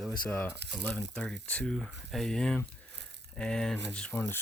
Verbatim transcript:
So it's uh eleven thirty-two a m and I just wanted to